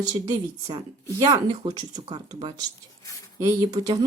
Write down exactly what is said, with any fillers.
Значить, дивіться, я не хочу цю карту бачити. Я її потягну.